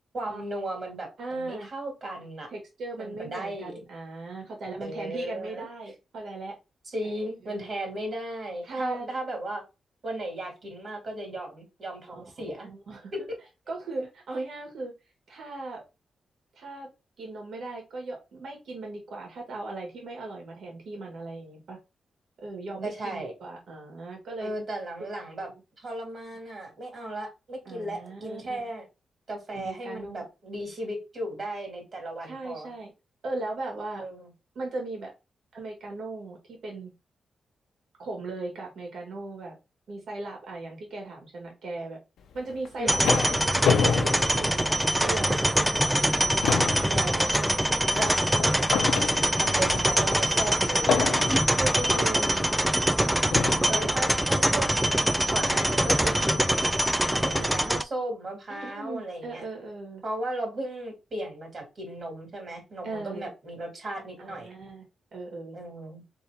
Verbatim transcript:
ความนัวมันแบบอ่ไม่า เท่ากันน่ะ texture มัมันนไม่บ่เหได้มือนกันอ่าเข้าใจแล้วเมันแทนที่กันไม่ได้ออเข้าใจแล้วจริงมันแทนไม่ได้ ถ้าถ้าถ้าแบบว่าวันไหนอยากกินมากก็จะยอมยอมท้องเสีย ก็คือ เอาง่ายๆก็คือ ถ้าถ้ากินนมไม่ได้ก็ยอมไม่กินมันดีกว่า ถ้าจะเอาอะไรที่ไม่อร่อยมาแทนที่มันอะไรอย่างงี้ปะเออยอมก็ไม่ใช่กินดีกว่าอ่าก็เลเอยอแต่หลังๆแบบทรมานอ่ะ ไม่เอาละไม่อ่กินแล้วกินแค่ากาแฟอเมริให้กาโน่ มันแบบดีชีวิตอยู่ได้ในแต่ละวันใช่พอใช่เออแล้วแบบว่าเออมันจะมีแบบอเมริกาโน่ที่เป็นขมเลยกับอเมริกาโน่แบบมีไซรัปอ่ะอย่างที่แกถามฉันนะแกแบบ มันจะมีไซรัปที่แบบส้มมะพร้าวอะไรเงี้ยเพราะว่าเราเพิ่งเปลี่ยนมาจากกินนมใช่ไหมนมมันต้องแบบมีรสชาตินิดหน่อยเออเออ